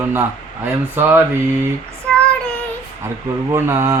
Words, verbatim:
না, I am sorry, sorry, আর করবো না।